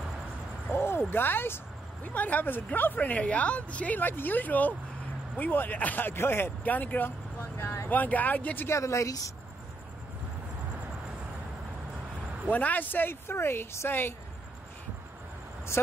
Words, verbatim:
Oh, guys, we might have us a girlfriend here, y'all. She ain't like the usual. We want, uh, go ahead, guy and girl. One guy. One guy. All right, get together, ladies. When I say three, say